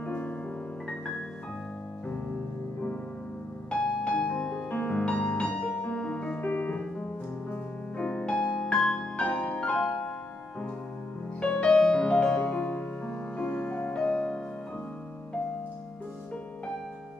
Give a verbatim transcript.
(no speech)